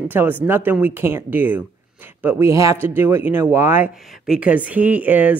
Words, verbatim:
and tell us nothing we can't do. But we have to do it. You know why? Because he is